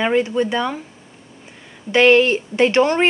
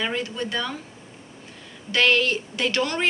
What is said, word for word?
married with them. They they don't really